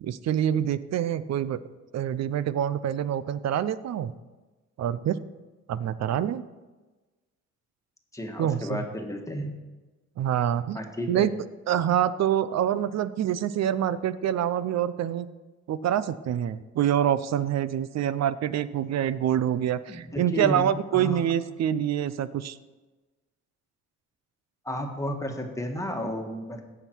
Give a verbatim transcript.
इसके लिए भी देखते हैं कोई डीमेट अकाउंट पहले मैं ओपन करा लेता हूँ और फिर अपना करा लें। जी हाँ, उसके बाद फिर मिलते हैं। हाँ हाँ ठीक है। नहीं, हाँ तो और मतलब कि जैसे शेयर मार्केट के अलावा भी और कहीं वो करा सकते हैं, कोई और ऑप्शन है? जैसे शेयर मार्केट एक हो गया, एक गोल्ड हो गया, इनके देखिए, अलावा भी कोई निवेश हाँ, के लिए ऐसा कुछ? आप वह कर सकते हैं ना, वो